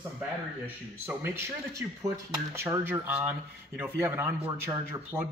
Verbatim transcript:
some battery issues. So make sure that you put your charger on, you know, if you have an onboard charger, plug